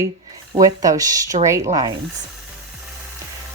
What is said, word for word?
with those straight lines.